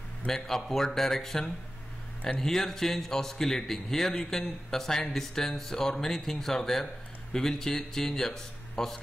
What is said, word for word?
make upward direction, and here change oscillating. Here you can assign distance or many things are there. We will ch change oscillating.